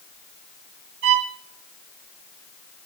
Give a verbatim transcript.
(no speech)